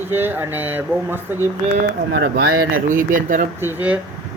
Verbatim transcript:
છે અને બહુ મસ્ત ગિફ્ટ છે અમારા ભાઈ અને રૂહીબેન તરફથી છે